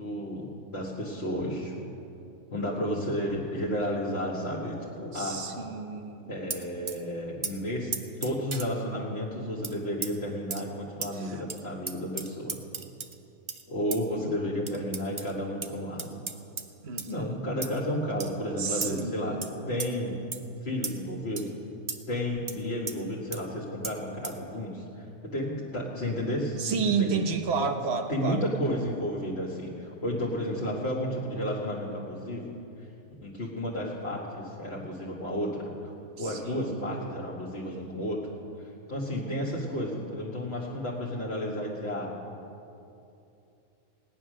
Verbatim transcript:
do, das pessoas. Não dá pra você generalizar, sabe? Tipo, ah, é, nesse, todos os relacionamentos você deveria terminar e continuar vivendo a vida da pessoa. Ou você deveria terminar e cada um por um lado. Não, cada caso é um caso. Por exemplo, às vezes, sei lá, tem filhos envolvidos, tem dinheiro envolvido, sei lá, vocês compraram uma casa juntos. Você entendeu? Sim, entendi, claro, claro. Tem claro. muita coisa envolvida, assim. Ou então, por exemplo, sei lá, foi algum tipo de relacionamento abusivo, em que uma das partes era abusiva com a outra, ou as duas partes eram abusivas um com o outro. Então, assim, tem essas coisas, entendeu? Então, acho que não dá pra generalizar e dizer, ah,